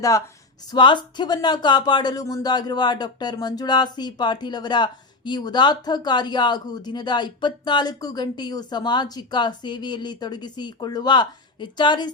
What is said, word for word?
ಸ್ವಾಸ್ಥ್ಯವನ್ನ ಕಾಪಾಡಲು ಮುಂದಾಗಿರುವ doctor Manjula C Patil ಅವರ ಈ ಉದಾತ್ತ ಕಾರ್ಯ ಹಾಗೂ ದಿನದ ಇಪ್ಪತ್ನಾಲ್ಕು ಗಂಟೆಯೂ ಸಾಮಾಜಿಕ ಸೇವೆಯಲ್ಲಿ ತೊಡಗಿಸಿಕೊಳ್ಳುವ ಎಚ್ ಆರ್